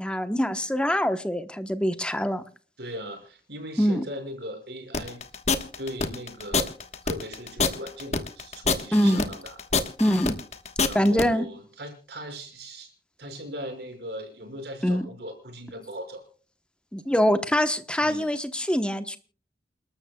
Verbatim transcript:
他你想四十二岁他就被裁了。对啊，因为现在那个 A I 对那个特别是这个软件的冲击是相当大。嗯，反正他他他现在那个有没有再去找工作？估计应该不好找。有，他是他因为是去年去